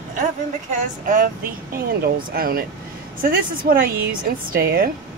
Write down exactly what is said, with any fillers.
oven because of the handles on it. So this is what I use instead.